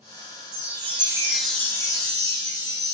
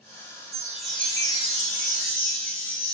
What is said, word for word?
(no speech)